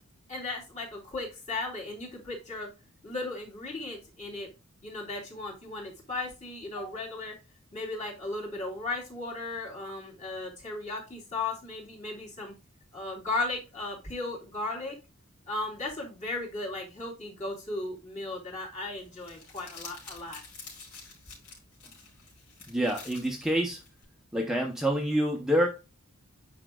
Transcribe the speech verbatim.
And that's like a quick salad. And you can put your little ingredients in it, you know, that you want. If you want it spicy, you know, regular, maybe like a little bit of rice water, um, uh, teriyaki sauce, maybe, maybe some uh, garlic, uh, peeled garlic. Um, that's a very good, like, healthy go-to meal that I, I enjoy quite a lot, a lot. Yeah, in this case, like I am telling you, there